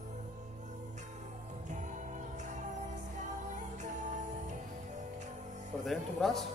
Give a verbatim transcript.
Por dentro do braço.